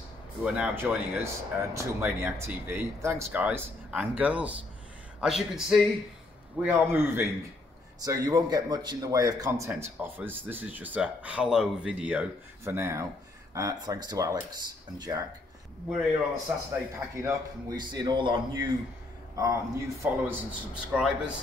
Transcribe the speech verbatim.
who are now joining us at Tool Maniac T V. Thanks guys and girls. As you can see, we are moving, so you won't get much in the way of content offers. This is just a hello video for now, uh, thanks to Alex and Jack. We're here on a Saturday packing up, and we've seen all our new, our new followers and subscribers.